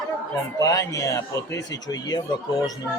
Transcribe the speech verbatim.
Компанія по тисячу євро кожному.